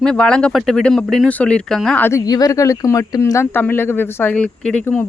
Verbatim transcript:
எல்லாருக்குமே வழங்கப்பட்டு விடும் அப்படின்னு சொல்லியிருக்காங்க. அது இவர்களுக்கு மட்டும்தான் தமிழக விவசாயிகளுக்கு கிடைக்கும்